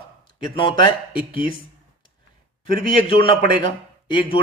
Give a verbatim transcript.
कितना होता है इक्कीस, फिर भी एक जोड़ना पड़ेगा, एक जोड़